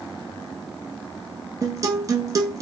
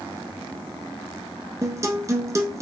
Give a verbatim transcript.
(no speech)